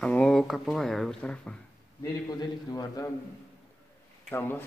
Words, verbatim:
Ama o kapı var ya öbür tarafa. Delik o delik duvarda cam var.